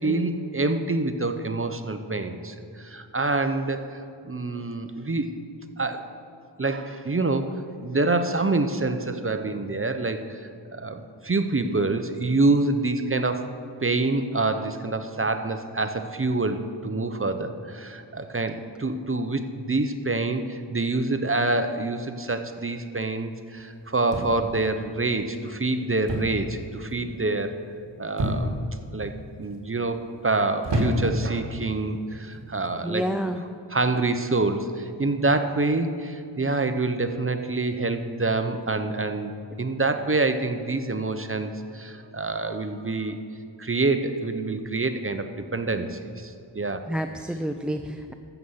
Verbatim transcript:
feel empty without emotional pains. And mm, we uh, like you know there are some instances where been there, like uh, few peoples use these kind of pain or this kind of sadness as a fuel to move further, uh, kind to to which these pain they use it uh, use it such these pains for for their rage, to feed their rage, to feed their um, like you know uh, future seeking, uh, like Yeah. hungry souls. In that way, yeah, it will definitely help them, and and in that way I think these emotions uh, will be create will will create a kind of dependencies. Yeah. Absolutely.